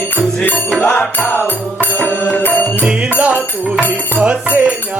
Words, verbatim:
तुझे तुला ठाऊक लीला तुझी असे